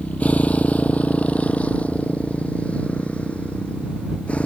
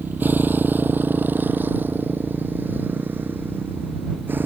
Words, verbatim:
(no speech)